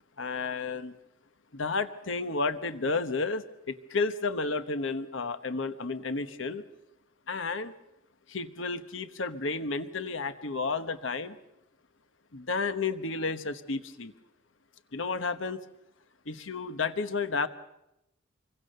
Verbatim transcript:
And that thing, what it does is it kills the melatonin, uh, emin- I mean emission, and it will keeps our brain mentally active all the time. Then it delays us deep sleep. You know what happens if you? That is why dark